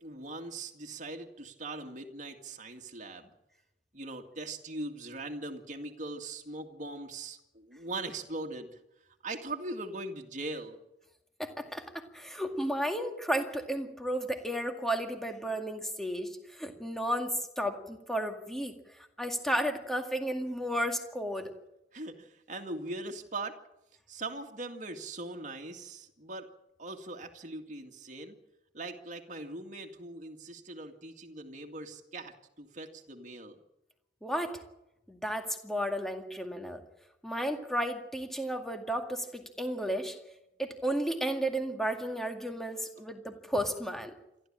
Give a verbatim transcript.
once decided to start a midnight science lab. You know, test tubes, random chemicals, smoke bombs. One exploded. I thought we were going to jail. Mine tried to improve the air quality by burning sage non-stop for a week. I started coughing in Morse code. And the weirdest part, some of them were so nice, but also absolutely insane. Like like my roommate who insisted on teaching the neighbor's cat to fetch the mail. What? That's borderline criminal. Mine tried teaching our dog to speak English. It only ended in barking arguments with the postman.